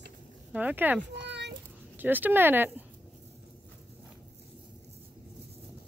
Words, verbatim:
Okay, just a minute.